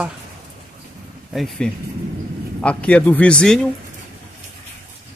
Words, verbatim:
Enfim, aqui é do vizinho.